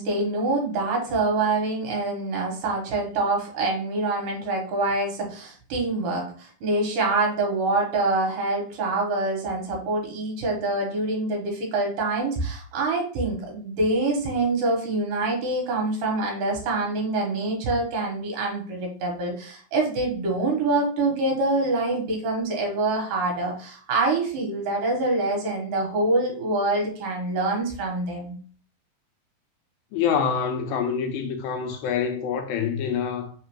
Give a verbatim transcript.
They know that surviving in uh, such a tough environment requires teamwork. They share the water, help travelers, and support each other during the difficult times. I think this sense of unity comes from understanding that nature can be unpredictable. If they don't work together, life becomes ever harder. I feel that is a lesson the whole world can learn from them. Yeah, and community becomes very important in a